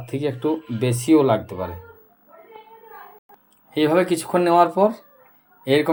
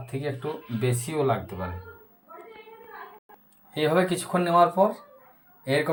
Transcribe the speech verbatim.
থেকে একটু বেশিও লাগতে পারে। এইভাবে কিছুক্ষণ নেওয়ার পর এরকম